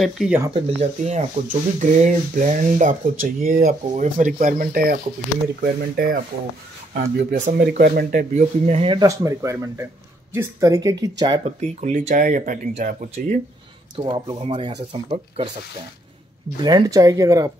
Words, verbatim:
Type की यहाँ पे मिल जाती हैं आपको। जो भी ग्रेड ब्लेंड आपको चाहिए, आपको ओएफ में रिक्वायरमेंट है, आपको पीवी में रिक्वायरमेंट है, आपको बीओपीएसएम में रिक्वायरमेंट है, बीओपी में है या डस्ट में रिक्वायरमेंट है, जिस तरीके की चाय पत्ती, खुली चाय या पैकिंग चाय आपको चाहिए तो आप लोग हमारे यहाँ से संपर्क कर सकते हैं। ब्लेंड चाय की अगर आपको